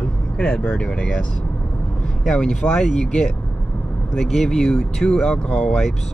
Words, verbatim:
You could add burr to it, I guess. Yeah, when you fly, you get, they give you two alcohol wipes